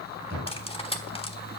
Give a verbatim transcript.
(no speech)